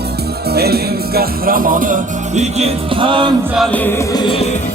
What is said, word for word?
elin qəhrəmanı, igid Həmzəli.